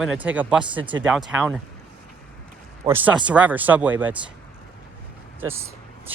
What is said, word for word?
I'm gonna take a bus into downtown or wherever, subway, but just